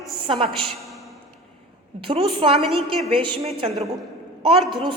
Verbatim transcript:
समक्ष ध्रुव स्वामिनी के वेश में चंद्रगुप्त और ध्रुव